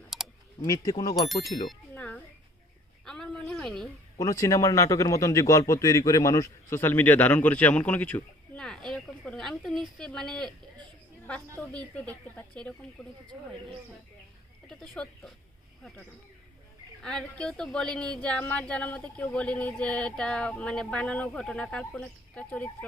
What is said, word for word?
মিথ্যে কোনো গল্প ছিল না, আমার মনে হয়নি। কোনো সিনেমার নাটকের মতন যে গল্প তৈরি করে মানুষ সোশ্যাল মিডিয়া ধারণ করেছে এমন কোনো কিছু না? এরকম কোনো, আমি তো নিশ্চয়ই মানে বাস্তবেই তো দেখতে পাচ্ছি, এরকম কোনো কিছু হয়নি এখানে। এটা তো সত্য ঘটনা। আর কেউ তো বলেনি, যে আমার জানার মতে কেউ বলেনি যে এটা মানে বানানো ঘটনা, কাল্পনিক একটা চরিত্র।